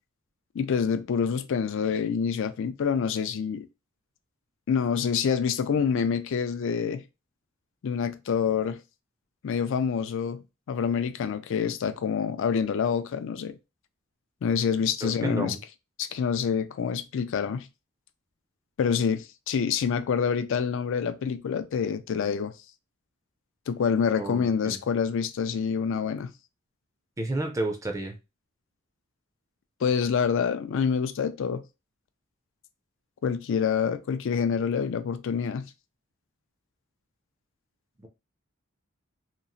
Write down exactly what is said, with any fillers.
y pues de puro suspenso de inicio a fin, pero no sé si, no sé si has visto como un meme que es de, de un actor medio famoso afroamericano que está como abriendo la boca, no sé, no sé si has visto Creo ese que meme, es no. que, es que no sé cómo explicarlo, pero sí, sí, sí me acuerdo ahorita el nombre de la película, te, te la digo. ¿Tú cuál me Ok. recomiendas? ¿Cuál has visto así una buena? ¿Qué género te gustaría? Pues la verdad, a mí me gusta de todo. Cualquiera, cualquier género le doy la oportunidad.